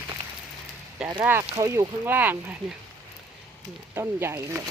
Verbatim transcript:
แต่รากเขาอยู่ข้างล่างค่ะเนี่ยต้นใหญ่เลย